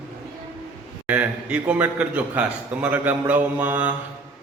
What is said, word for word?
એ comment કરજો ખાસ તમારા ગામડાઓમાં